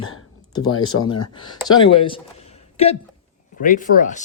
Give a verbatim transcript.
device on there. So anyways, good. Great for us.